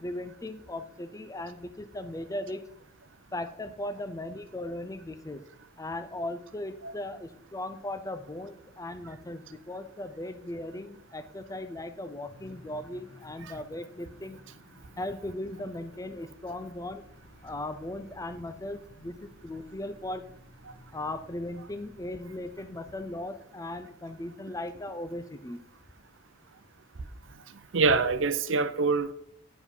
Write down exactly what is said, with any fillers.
preventing obesity, and which is the major risk factor for the many chronic diseases. And also it's uh, strong for the bones and muscles because the weight bearing exercise like a walking, jogging, and the weightlifting help to build the maintain strong bone, uh, bones and muscles. This is crucial for uh, preventing age-related muscle loss and condition like uh, obesity. Yeah, I guess you have told